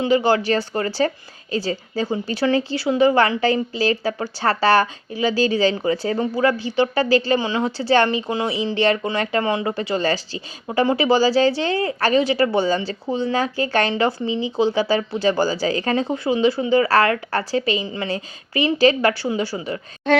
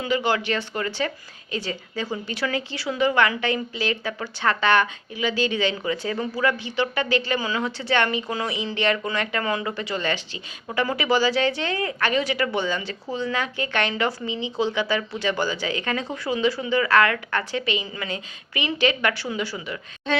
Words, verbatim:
সুন্দর গর্জিয়াস করেছে। এই যে দেখুন পিছনে কি সুন্দর ওয়ান টাইম প্লেট, তারপর ছাতা, এগুলো দিয়ে ডিজাইন করেছে এবং পুরো ভিতরটা দেখলে মনে হচ্ছে যে আমি কোনো ইন্ডিয়ার কোনো একটা মণ্ডপে চলে আসছি। মোটামুটি বলা যায় যে আগেও যেটা বললাম যে খুলনাকে কাইন্ড অফ মিনি কলকাতার পূজা বলা যায়। এখানে খুব সুন্দর সুন্দর আর্ট আছে, পেইন্ট মানে প্রিন্টেড বাট সুন্দর সুন্দর। এখানে